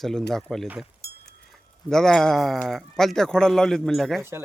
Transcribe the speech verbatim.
चलून दाखवाले तर दादा पालत्या खोडाला लावलीत म्हणल्या काय?